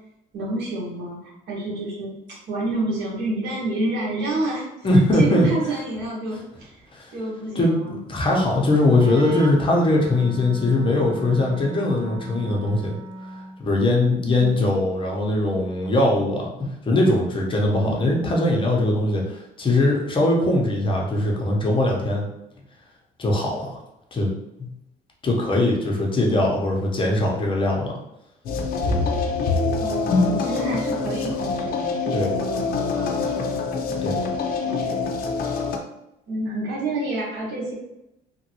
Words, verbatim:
能不行吗？还是就是完全不行？就一旦你染上了这个碳酸饮料就就不就行了。还好，就是我觉得就是它的这个成瘾性其实没有说像真正的那种成瘾的东西，就比如烟烟酒，然后那种药物啊，就那种是真的不好。但是碳酸饮料这个东西，其实稍微控制一下，就是可能折磨两天就好了，就就可以就是说戒掉或者说减少这个量了。嗯，其实还是可以控制的。对对。嗯，很开心和你聊这些。